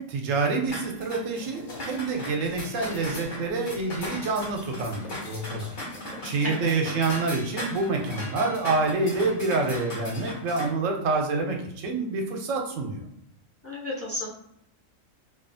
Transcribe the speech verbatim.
ticari bir strateji hem de geleneksel lezzetlere ilgiyi canlı tutan. Şehirde yaşayanlar için bu mekanlar aileyle bir araya gelmek ve anıları tazelemek için bir fırsat sunuyor. Evet Hasan.